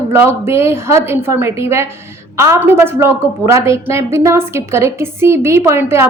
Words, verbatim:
Blog बेहद informative है, आपने बस ब्लॉग को पूरा देखना है बिना स्किप करे। किसी भी पॉइंट पे आप